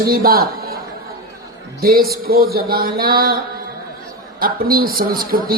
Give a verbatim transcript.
दूसरी बात, देश को जगाना, अपनी संस्कृति